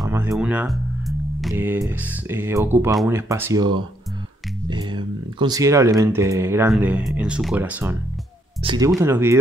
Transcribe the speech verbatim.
a más de una les eh, ocupa un espacio eh, considerablemente grande en su corazón. Si te gustan los videos